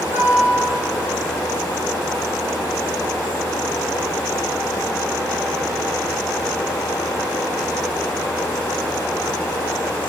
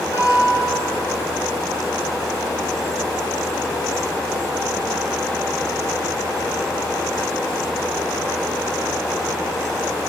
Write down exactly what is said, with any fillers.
(no speech)